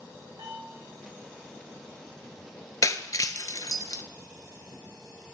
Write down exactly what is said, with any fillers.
(no speech)